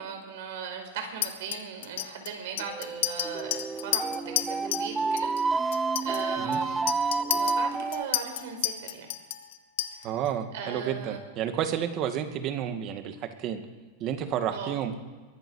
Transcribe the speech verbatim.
كنا ارتحنا ماديا لحد ما بعد الفرح وتجهيزات البيت وكده. آم، وبعد كده عرفنا نسافر يعني. اه حلو جدا، آم، يعني كويس اللي انت وازنتي بينهم يعني بالحاجتين اللي انت اه فرحتيهم